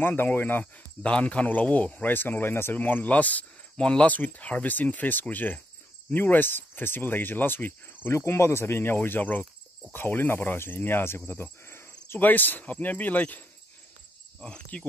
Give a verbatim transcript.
man dangro ina dhan khan ulawo rice khan ulaina sabi mon last mon last week harvesting face kurje new rice festival daije last week ulu kumba do sabi nya hoi jabra khawle na bara je nya ase kotha to so guys apne abhi like ki